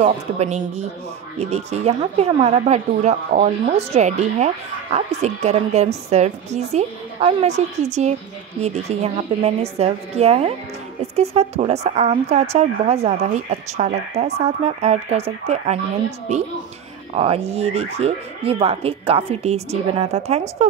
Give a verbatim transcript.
Soft बनेंगी। ये देखिए यहाँ पे हमारा भटूरा ऑलमोस्ट रेडी है। आप इसे गरम गरम सर्व कीजिए और मज़े कीजिए। ये देखिए यहाँ पे मैंने सर्व किया है। इसके साथ थोड़ा सा आम का अचार बहुत ज़्यादा ही अच्छा लगता है। साथ में आप ऐड कर सकते हैं अनियंस भी। और ये देखिए ये वाकई काफ़ी टेस्टी बना था। Thanks for